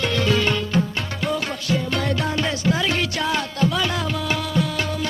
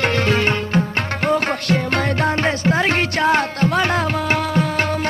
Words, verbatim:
(no speech)